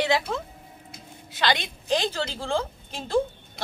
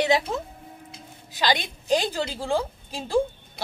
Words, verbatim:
এই দেখো শাড়ির এই জড়িগুলো কিন্তু